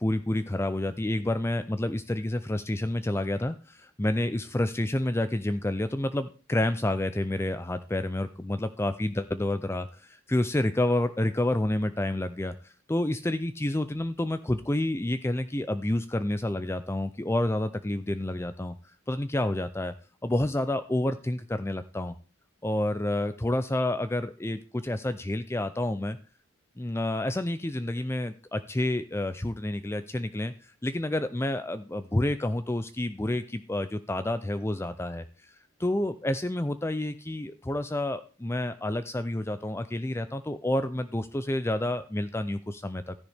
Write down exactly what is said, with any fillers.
पूरी-पूरी खराब हो जाती है। एक बार मैं मतलब इस तरीके से फ्रस्ट्रेशन में चला गया था। मैंने इस फ्रस्ट्रेशन में जाके जिम कर लिया तो मतलब क्रैम्प्स आ गए थे मेरे हाथ-पैर में और मतलब काफ़ी दर्द-वर्द रहा। फिर उससे रिकवर रिकवर होने में टाइम लग गया। तो इस तरीके की चीज़ें होती हैं ना तो मैं खुद को ही ये कह लें कि अब्यूज़ करने सा लग जाता हूँ कि और ज़्यादा तकलीफ़ देने लग जाता हूँ। पता नहीं क्या हो जाता है और बहुत ज़्यादा ओवरथिंक करने लगता हूँ। और थोड़ा-सा अगर एक कुछ ऐसा झेल के आता हूँ मैं उम, अ, ऐसा नहीं है कि ज़िंदगी में अच्छे अ, शूट नहीं निकले, अच्छे निकले हैं। लेकिन अगर मैं अ, ब बुरे कहूँ तो उसकी बुरे की प जो तादाद है वो ज़्यादा है। तो ऐसे में होता ये है कि थोड़ा-सा मैं अलग-सा भी हो जाता हूँ, अकेले ही रहता हूँ तो और मैं दोस्तों से ज़्यादा मिलता नहीं हूँ कुछ समय तक।